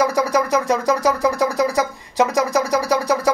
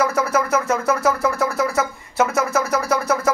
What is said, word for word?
chop chop chop chop chop chop chop chop chop chop chop chop chop chop chop chop chop chop chop